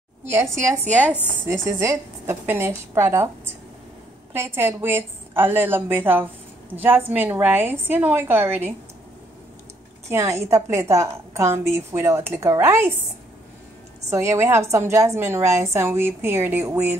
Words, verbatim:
Yes, yes, yes. This is it. The finished product. Plated with a little bit of jasmine rice. You know it already. Can't eat a plate of corned beef without liquor rice. So yeah, we have some jasmine rice and we paired it with